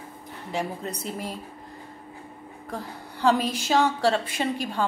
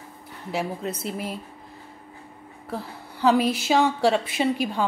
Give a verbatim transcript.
democracy में हमेशा corruption की भावना